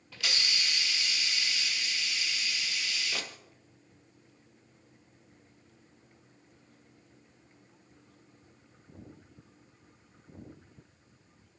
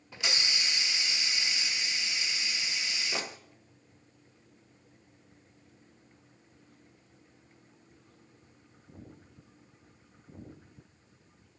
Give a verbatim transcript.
(no speech)